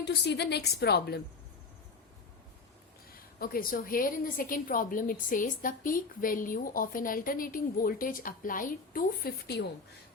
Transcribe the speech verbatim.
to see the next problem. Okay, so here in the second problem it says the peak value of an alternating voltage applied to fifty ohm.